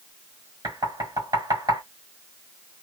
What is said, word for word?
(no speech)